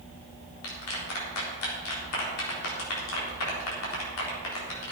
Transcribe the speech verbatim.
(no speech)